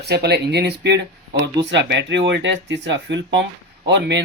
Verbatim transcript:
सबसे पहले engine speed और दूसरा बैटरी वोल्टेज, तीसरा फ्यूल पंप और मेन